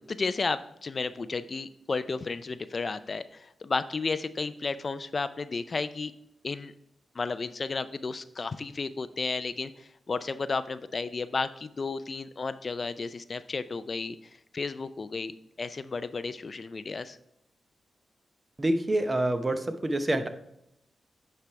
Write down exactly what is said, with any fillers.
तो जैसे आपसे मैंने पूछा कि क्वालिटी ऑफ फ्रेंड्स में डिफर आता है, तो बाकी भी ऐसे कई प्लेटफॉर्म्स पे आपने देखा है कि इन मतलब इंस्टाग्राम के दोस्त काफ़ी फेक होते हैं, लेकिन व्हाट्सएप का तो आपने बता ही दिया। बाकी दो तीन और जगह जैसे स्नैपचैट हो गई, फेसबुक हो गई, ऐसे बड़े-बड़े सोशल मीडियाज़। देखिए अ, व्हाट्सएप को जैसे हटा